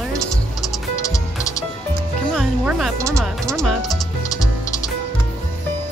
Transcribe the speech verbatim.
Come on, warm up, warm up, warm up.